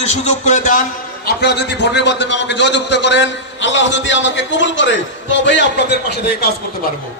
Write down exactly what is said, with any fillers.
সুযোগ করে দেন। আপনারা যদি ভোটের মাধ্যমে আমাকে জয়যুক্ত করেন, আল্লাহ যদি আমাকে কবুল করে, তবেই আপনাদের পাশে থেকে কাজ করতে পারবো।